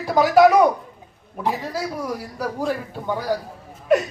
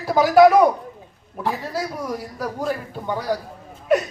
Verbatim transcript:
மறைந்தாலும் உடைய நினைவு இந்த ஊரை விட்டு மறையாது.